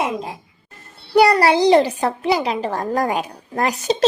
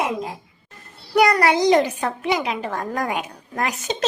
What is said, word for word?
ഞാൻ നല്ലൊരു സ്വപ്നം കണ്ടു വന്നതായിരുന്നു, നശിപ്പി